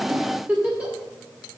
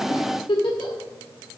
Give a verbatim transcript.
(no speech)